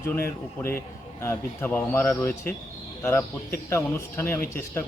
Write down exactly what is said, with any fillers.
জনের উপরে বৃদ্ধা বাবা মারা রয়েছে, তারা প্রত্যেকটা অনুষ্ঠানে আমি চেষ্টা